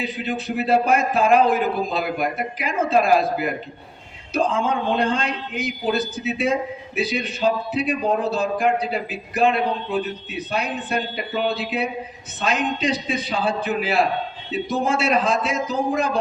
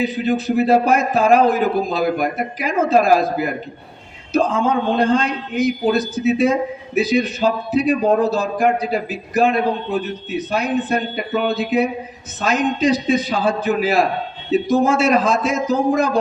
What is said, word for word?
সুযোগ সুবিধা পায় তারা ওই রকম ভাবে পায়, তা কেন তারা আসবে আর কি। তো আমার মনে হয় এই পরিস্থিতিতে দেশের সব থেকে বড় দরকার যেটা বিজ্ঞান এবং প্রযুক্তি, সায়েন্স অ্যান্ড টেকনোলজিকে সায়েন্টিস্টদের সাহায্য নেওয়া, যে তোমাদের হাতে তোমরা